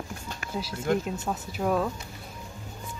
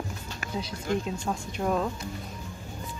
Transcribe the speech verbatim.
This delicious vegan sausage roll.